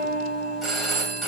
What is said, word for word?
(no speech)